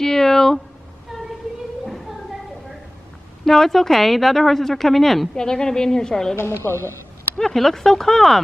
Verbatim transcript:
You. No, it's okay. The other horses are coming in. Yeah, they're going to be in here shortly. Then we'll close it. Look, it looks so calm.